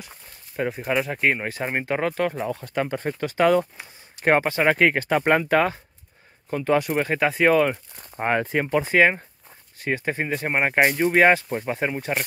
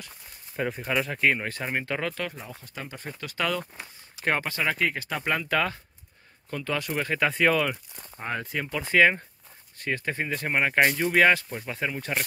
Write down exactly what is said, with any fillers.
pero fijaros aquí, no hay sarmientos rotos, la hoja está en perfecto estado. ¿Qué va a pasar aquí? Que esta planta, con toda su vegetación al cien por cien, si este fin de semana caen lluvias, pues va a hacer mucha resistencia.